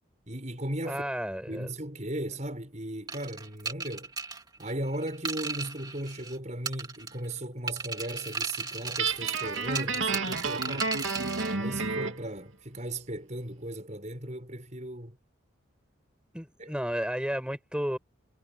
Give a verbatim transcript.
E, e comia frango, Ah, e não sei o quê, sabe? E, cara, não deu. Aí a hora que o instrutor chegou para mim e começou com umas conversas de ciclar testosterona, não sei o que, eu falei, cara, aí se for para ficar espetando coisa para dentro, eu prefiro. não, aí é muito.